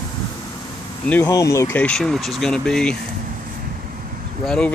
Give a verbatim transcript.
new home location, which is going to be right over